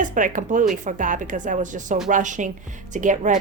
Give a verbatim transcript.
but I completely forgot because I was just so rushing to get ready.